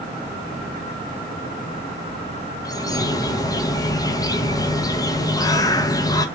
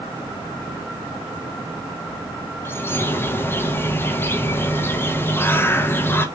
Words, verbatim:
(no speech)